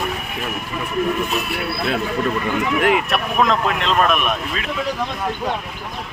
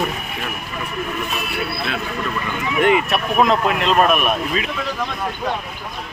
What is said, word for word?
చెప్పకుండా పోయి నిలబడాలా వీడియో